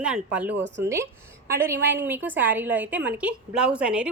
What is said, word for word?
and పళ్ళు వస్తుంది and remaining మీకు శారీలో అయితే మనకి బ్లౌజ్ అనేది